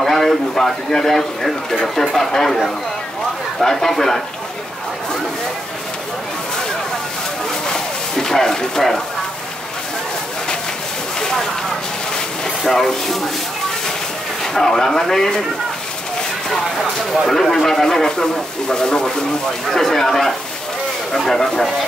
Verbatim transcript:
我的牛排真正了顺，迄两个做八块样，来倒过来，你菜了，你菜了，高兴，好人安尼呢，我咧牛排甲落个汤，牛排甲落个汤，谢谢阿伯，感谢感谢。